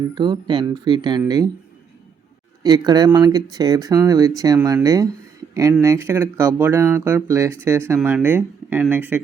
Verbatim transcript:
Into ten feet అండి. ఇక్కడ మనకి చైర్స్ అనేది ఇచ్చామండి. అండ్ నెక్స్ట్ ఇక్కడ కబోర్డ్ అనేది కూడా ప్లేస్ చేసామండి. And next